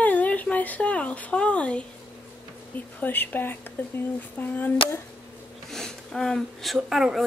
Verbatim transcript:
Hey, there's myself. Hi. We push back the viewfinder. Um, so I don't really